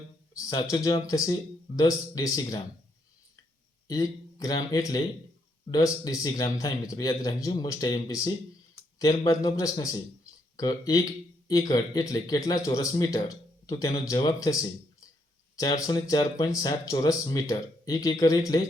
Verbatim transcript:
સાચો જવાબ થશે દસ ડેસીગ્રામ. એક ગ્રામ એટલે દસ ડેસીગ્રામ થાય મિત્રો, યાદ રાખજો, મોસ્ટ આઈએમપીસી. ત્યારબાદનો પ્રશ્ન છે કે એક એકર એટલે કેટલા ચોરસ મીટર? તો તેનો જવાબ થશે ચારસો ને ચાર પોઈન્ટ સાત ચોરસ મીટર. એક એકર એટલે